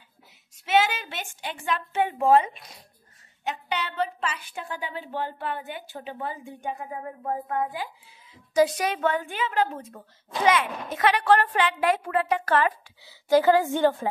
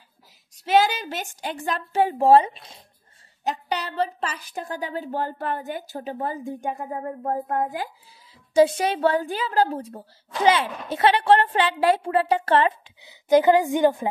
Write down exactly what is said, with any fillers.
স্পেয়ারের best example বল, একটা এমন পাঁচ টাকা দামের বল পাওয়া যায়, ছোট বল দুই টাকা দামের বল পাওয়া যায়। তো সেই বল দিয়ে আমরা বুঝবো। ফ্ল্যাট, এখানে কোনো ফ্ল্যাট নাই, পুরোটা কার্ভড, তো এখানে জিরো ফ্ল্যাট।